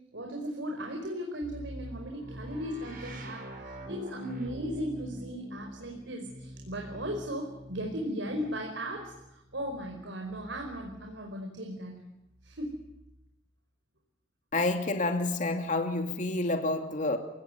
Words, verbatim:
What is the food item you're consuming and how many calories does it have? It's amazing to see apps like this, but also getting yelled by apps. Oh my god, no, I'm not. I'm not gonna take that. I can understand how you feel about the